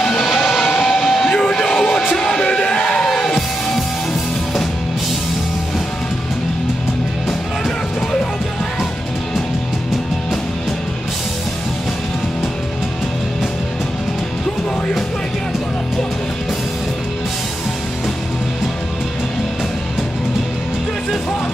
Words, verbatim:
This is hard.